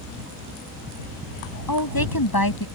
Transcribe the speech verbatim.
Oh, they can bite it